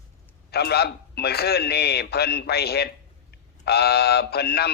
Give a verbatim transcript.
สำหรับเมื่อคืนนี่เพิ่นไปเฮ็ดเอ่อเพิ่นนำ